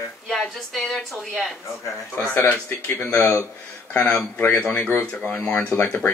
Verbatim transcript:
Yeah, just stay there till the end. Okay. So instead of keeping the kind of reggaeton groove, you're going more into like the break.